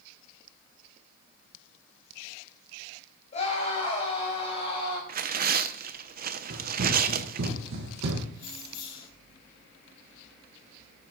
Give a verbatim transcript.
(no speech)